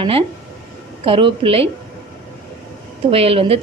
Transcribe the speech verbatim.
கருவேப்பிலை துவையல் வந்து